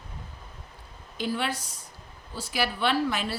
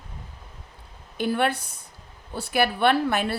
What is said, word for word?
inverse उसके बाद one minus